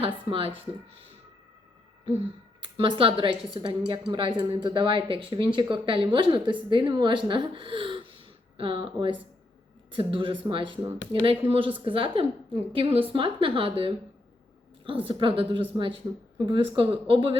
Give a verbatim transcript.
А смачно. Масла, до речі, сюди ні в якому разі не додавайте. Якщо в інші коктейлі можна, то сюди не можна. А, ось. Це дуже смачно. Я навіть не можу сказати, який воно смак нагадує. Але це правда дуже смачно. Обов'язково, обов'язково.